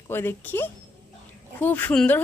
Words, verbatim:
কই দেখি, খুব সুন্দর